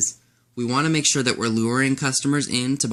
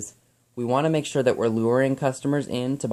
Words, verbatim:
We want to make sure that we're luring customers in to